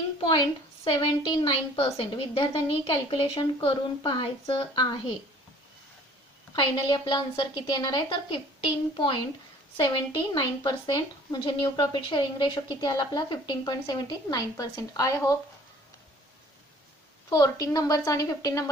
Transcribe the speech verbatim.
Point seventy nine percent विद्यार्थ्यांनी calculation करून पाहायचं आहे. फायनली आपला आन्सर किती येणार आहे तर fifteen point seventy nine percent म्हणजे न्यू प्रॉफिट शेअरिंग रेशो किती आला आपला fifteen point seventy nine percent. I hope fourteen नंबरचा आणि फिफ्टीन नंबर